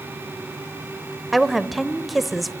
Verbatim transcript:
I will have ten kisses